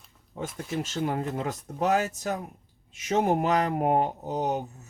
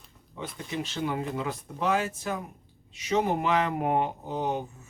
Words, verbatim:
Ось таким чином він розстібається. Що ми маємо